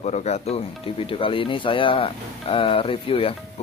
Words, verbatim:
Wabarakatuh. Di video kali ini saya uh, review ya